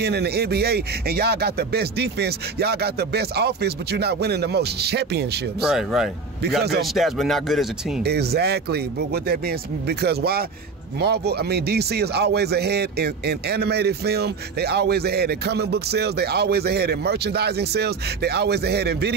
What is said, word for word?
in the N B A and y'all got the best defense, y'all got the best offense, but you're not winning the most championships. Right, right. Because you got good of, stats, but not good as a team. Exactly. But with that being, because why? Marvel, I mean, D C is always ahead in, in animated film. They always ahead in comic book sales. They always ahead in merchandising sales. They always ahead in video.